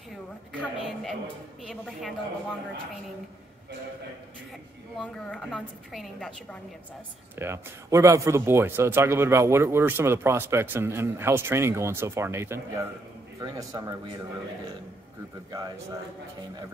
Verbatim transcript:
to come in and be able to handle the longer training, tra longer amounts of training that Chevron gives us. Yeah. What about for the boys? So talk a little bit about what are, what are some of the prospects and, and how's training going so far, Nathan? Yeah, during the summer we had a really good group of guys that came every